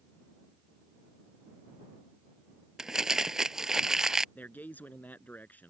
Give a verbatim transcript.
Their gaze went in that direction.